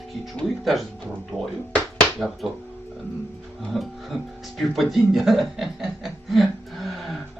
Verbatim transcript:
Такий чоловік теж з бородою. Як то співпадіння.